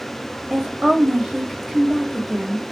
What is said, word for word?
If only he could come back again.